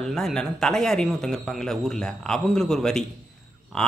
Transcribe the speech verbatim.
என்னென்னா தலையாரின்னு ஒருத்தங்க இருப்பாங்கள்ல ஊரில், அவங்களுக்கு ஒரு வரி